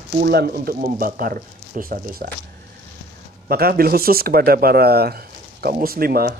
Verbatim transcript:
bulan untuk membakar dosa-dosa. Maka bil khusus kepada para kaum muslimah